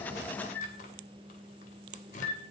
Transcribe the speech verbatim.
(no speech)